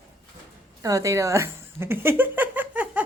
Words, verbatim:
Oh, take that one.